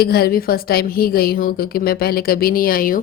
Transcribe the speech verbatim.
घर भी first time ही गई हूँ क्योंकि मैं पहले कभी नहीं आई हूँ।